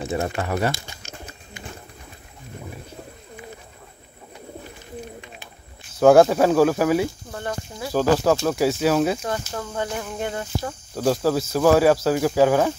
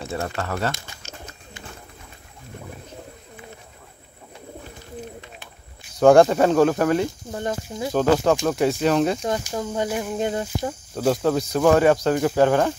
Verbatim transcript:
नजर आता होगा। स्वागत है फैन गोलू फैमिली ब्लॉग में। तो दोस्तों आप लोग कैसे होंगे? स्वस्थ भले होंगे दोस्तों। तो दोस्तों अभी सुबह हो रही है, आप सभी को प्यार भरा